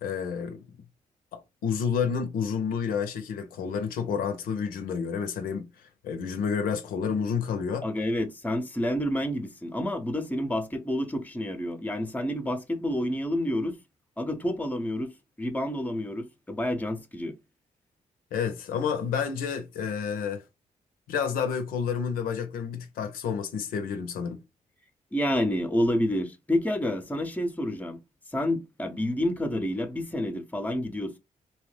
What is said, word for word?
Ee, Uzuvlarının uzunluğuyla aynı şekilde kolların çok orantılı vücuduna göre. Mesela benim e, vücuduma göre biraz kollarım uzun kalıyor. Aga evet, sen Slenderman gibisin ama bu da senin basketbolda çok işine yarıyor. Yani seninle bir basketbol oynayalım diyoruz. Aga top alamıyoruz. Rebound alamıyoruz. Ya baya can sıkıcı. Evet ama bence e, biraz daha böyle kollarımın ve bacaklarımın bir tık daha kısa olmasını isteyebilirim sanırım. Yani olabilir. Peki aga, sana şey soracağım. Sen ya bildiğim kadarıyla bir senedir falan gidiyorsun.